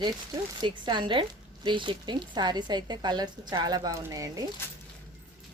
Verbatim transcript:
Just six hundred free shipping. Saris అయితే colours చాలా బాగున్నాయండి.